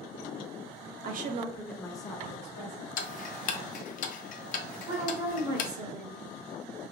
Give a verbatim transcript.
I should not permit myself as present. Well, I might sit in.